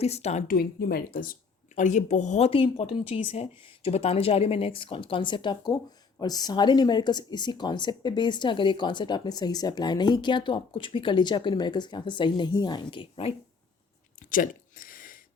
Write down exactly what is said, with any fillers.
We start doing numericals. और ये बहुत ही इंपॉर्टेंट चीज़ है जो बताने जा रही हूँ मैं नेक्स्ट कॉन्सेप्ट आपको, और सारे न्यूमेरिकल्स इसी कॉन्सेप्ट पे बेस्ड है। अगर ये कॉन्सेप्ट आपने सही से अप्लाई नहीं किया तो आप कुछ भी कर लीजिए, आपके न्यूमेरिकल्स के आंसर सही नहीं आएंगे, राइट। चलिए